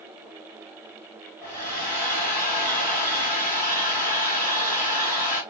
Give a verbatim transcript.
(no speech)